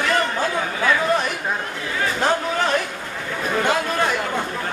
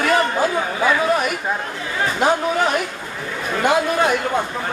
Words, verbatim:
ನಾನ್ನೂರ ಐದು ನಾನ್ನೂರ ಐದು ನಾನ್ನೂರ ಐದು